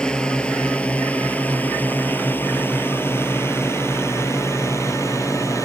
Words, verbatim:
(no speech)